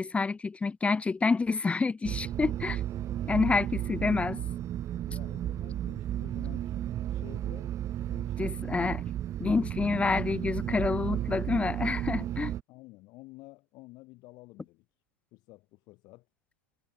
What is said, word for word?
Cesaret etmek gerçekten cesaret iş. Yani herkes edemez. Ces eee, gençliğin verdiği gözü karalılıkla değil mi? Aynen onunla onunla bir dalalım dedik. Fırsat bu fırsat.